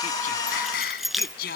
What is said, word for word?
Get ya. Get ya.